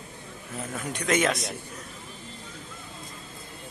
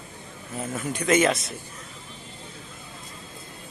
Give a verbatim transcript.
হ্যাঁ নন্ডিতেই আসছে।